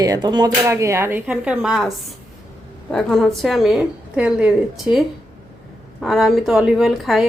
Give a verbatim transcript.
এত মজা লাগে। আর এখানকার মাছ এখন হচ্ছে আমি তেল দিয়ে দিচ্ছি। আর আমি তো অলিভ অয়েল খাই।